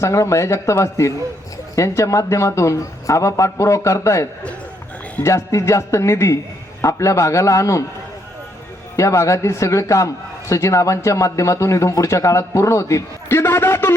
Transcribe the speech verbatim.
संग्राम भाई जगताप असतील यांच्या माध्यमातून आबा पाठपुरावा करतायत जास्तीत जास्त निधी आपल्या भागाला आणून या भागातील सगळे काम सचिन आबांच्या माध्यमातून इथून पुढच्या काळात पूर्ण होतील की दादा तुम्ही